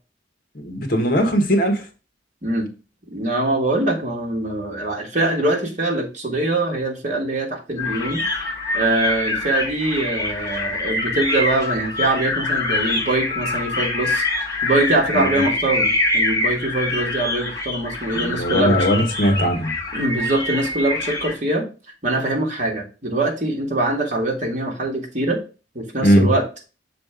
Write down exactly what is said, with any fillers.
ب ثمانمائة وخمسين الف. امم لا، ما بقول لك، ما ما- الفئة دلوقتي، الفئة الاقتصادية هي الفئة اللي هي تحت المليون. آه، الفئة دي آه، بتبدأ بقى يعني في عربيات مثلا زي البايك مثلا اي خمسة بلس. البايك دي على فكرة عربية مم. محترمة. البايك اي خمسة بلس دي عربية محترمة، اسمه ايه ده، الناس كلها وانا وانا سمعت عنها. بالظبط، الناس كلها بتشكر فيها. ما انا افهمك حاجه، دلوقتي انت بقى عندك عربيات تجميع محلي كتيره، وفي نفس امم. الوقت